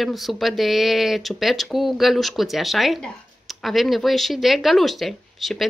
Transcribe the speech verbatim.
Avem supă de ciuperci cu gălușcuțe, așa-i? Da. Avem nevoie și de găluște. Și pentru